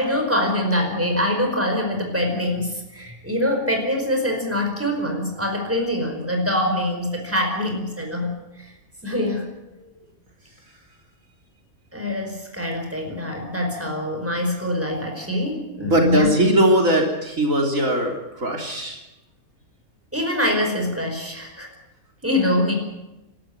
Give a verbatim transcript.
I do call him that way. I do call him with the pet names. You know, pet names in the sense not cute ones or the crazy ones, the dog names, the cat names, and all. So yeah, it's kind of thing that that's how my school life actually. But does Yeah, he know that he was your crush? even I was his crush. You know me.